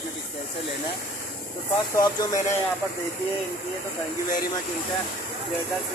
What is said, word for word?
कैसे लेना है। तो फर्स्ट शॉप जो मैंने यहाँ पर देखी है इनकी है, तो थैंक यू वेरी मच इनका।